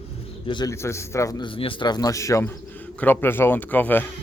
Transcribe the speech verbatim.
Jeżeli coś jest z niestrawnością, krople żołądkowe